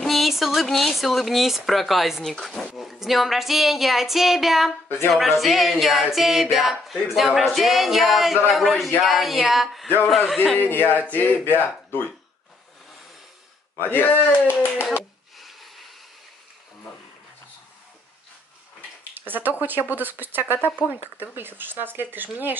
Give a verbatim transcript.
Улыбнись, улыбнись, улыбнись, проказник. С днем рождения тебя! С днем рождения тебя! С днем рождения, с днем рождения! С днем рождения тебя! Дуй! Молодец! Зато хоть я буду спустя года помнить, как ты выглядел в шестнадцать лет, ты же меняешь.